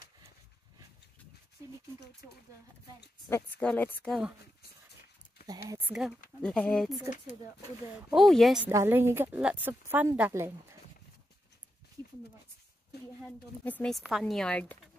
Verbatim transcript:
So we can go to all the events. Let's go, let's go. Let's go, let's go. go to the, all the oh yes, events. Darling, you got lots of fun, darling. Keep on the right. Put your hand on. Miss May's fun yard.